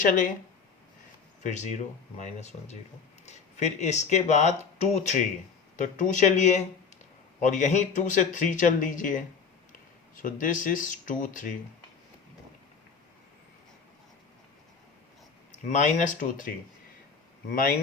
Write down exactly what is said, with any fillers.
चले, फिर zero minus one zero, फिर इसके बाद टू थ्री, तो टू चलिए और यहीं टू से थ्री चल लीजिए, so this is to three minus two three minus